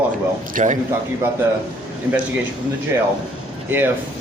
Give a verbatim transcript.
As well. Okay. We're talking about the investigation from the jail. If